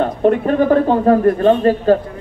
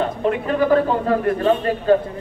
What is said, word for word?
পরীক্ষার ব্যাপারে কনসার্ন দিয়েছিলাম যে